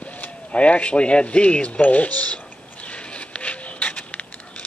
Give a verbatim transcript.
I actually had these bolts